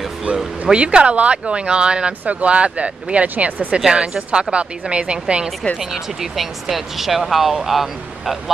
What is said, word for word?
afloat. Well, you've got a lot going on, and I'm so glad that we had a chance to sit down yes. and just talk about these amazing things. Continue to do things to, to show how um, uh,